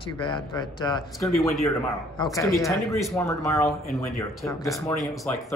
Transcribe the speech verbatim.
too bad, but... Uh, it's going to be windier tomorrow. Okay, it's going to be yeah. ten degrees warmer tomorrow and windier. Okay. This morning it was like